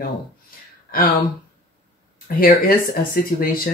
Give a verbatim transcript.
No. Um, here is a situation